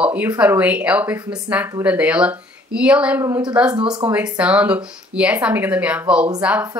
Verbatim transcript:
E o Faraway é o perfume assinatura dela. E eu lembro muito das duas conversando. E essa amiga da minha avó usava